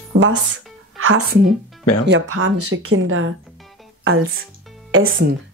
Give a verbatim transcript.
Was hassen ja. japanische Kinder als Essen?